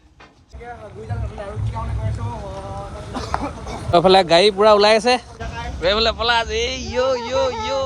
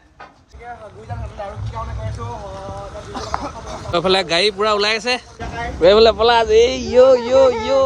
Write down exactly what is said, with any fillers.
এইফালে গাড়ী পুৰা ওলাই আছে, এইফালে পলা আছে।